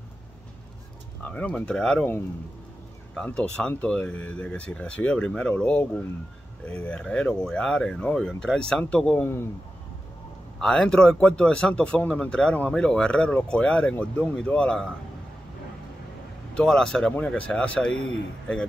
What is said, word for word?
A mí no me entregaron tantos santos de, de que si recibe primero Locum, eh, Guerrero, Goyares, no. Yo entré al santo con... Adentro del cuarto de santo fue donde me entregaron a mí los Guerreros, los Collares, en Ordón y toda la, toda la ceremonia que se hace ahí en el